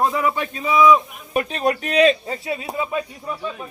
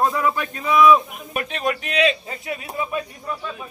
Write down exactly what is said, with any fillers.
चौदा रुपये किलो. गोटी गोटी एकशे वीस रुपये तीस रुपये.